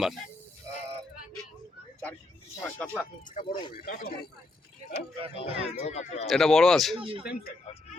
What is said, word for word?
এটা বড় আছে।